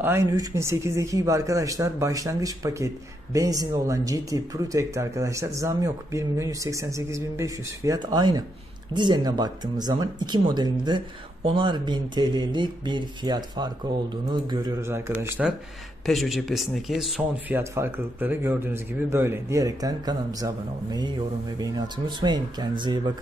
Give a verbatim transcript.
Aynı üç bin sekizdeki gibi arkadaşlar başlangıç paket benzinli olan G T Protect'te arkadaşlar zam yok. bir milyon yüz seksen sekiz bin beş yüz fiyat aynı. Dizeline baktığımız zaman iki modelinde de onar bin T L'lik bir fiyat farkı olduğunu görüyoruz arkadaşlar. Peugeot cephesindeki son fiyat farklılıkları gördüğünüz gibi böyle diyerekten kanalımıza abone olmayı, yorum ve beğeni atmayı unutmayın. Kendinize iyi bakın.